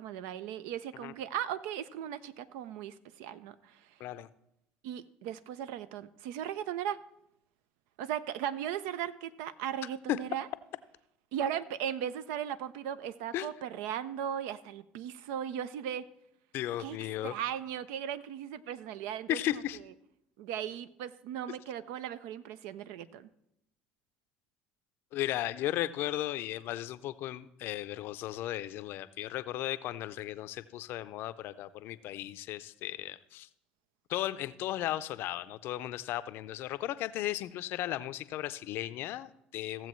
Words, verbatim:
como de baile, y yo decía como Ujú. que: "Ah, okey, es como una chica como muy especial", ¿no? Claro. Y después del reguetón, se hizo reguetonera. O sea, ca cambió de ser darketa a reguetonera, y ahora en p en vez de estar en la Pompidou, estaba como perreando y hasta el piso, y yo así de: Dios "Qué mío. extraño, qué gran crisis de personalidad". Entonces, como que de ahí, pues, no me quedó como la mejor impresión del reguetón. Mira, yo recuerdo, y además es un poco, em, eh, vergonzoso de decirlo ya, pero yo recuerdo de cuando el reguetón se puso de moda por acá, por mi país, este, todo el en todos lados sonaba, ¿no? Todo el mundo estaba poniendo eso. Recuerdo que antes de eso incluso era la música brasileña de un